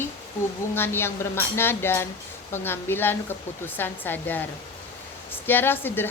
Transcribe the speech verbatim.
hubungan yang bermakna dan pengambilan keputusan sadar. Secara sederhana